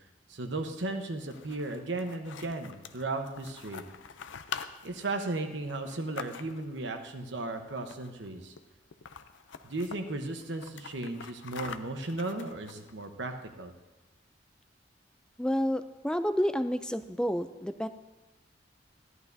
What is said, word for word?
So those tensions appear again and again throughout history. It's fascinating how similar human reactions are across centuries. Do you think resistance to change is more emotional or is it more practical? Well, probably a mix of both, depending